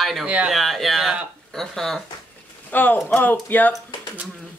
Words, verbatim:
I know. Yeah, yeah, yeah. yeah. Uh-huh. Oh, oh, yep. Mm-hmm.